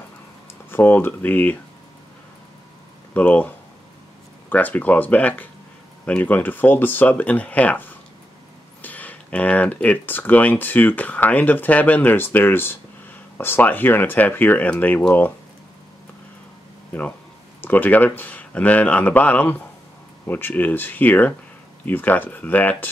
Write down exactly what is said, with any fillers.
fold the little graspy claws back. Then you're going to fold the sub in half, and it's going to kind of tab in. There's there's a slot here and a tab here, and they will, you know, go together. And then on the bottom, which is here, you've got that